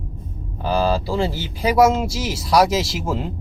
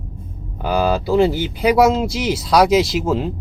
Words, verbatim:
아, 또는 이 폐광지 사 개씩은